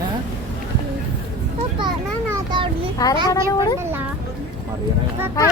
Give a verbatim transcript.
Papa, Nana,